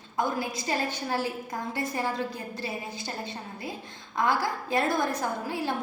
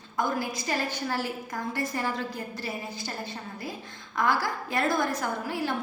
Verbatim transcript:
ಅವರು ನೆಕ್ಸ್ಟ್ ಎಲೆಕ್ಷನಲ್ಲಿ ಕಾಂಗ್ರೆಸ್ ಏನಾದರೂ ಗೆದ್ದರೆ ನೆಕ್ಸ್ಟ್ ಎಲೆಕ್ಷನಲ್ಲಿ ಆಗ ಎರಡೂವರೆ ಸಾವಿರನೋ ಇಲ್ಲ